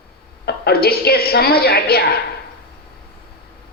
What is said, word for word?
और जिसके समझ आ गया